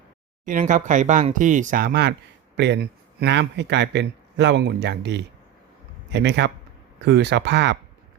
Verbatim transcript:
พี่น้องครับใครบ้างที่สามารถเปลี่ยนน้ำให้กลายเป็นเหล้าองุ่นอย่างดีเห็นไหมครับคือสภาพ